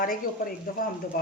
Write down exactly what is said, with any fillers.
के ऊपर एक दफ़ा हम दोबारा